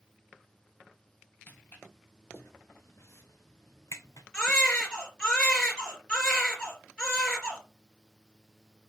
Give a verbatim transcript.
(no speech)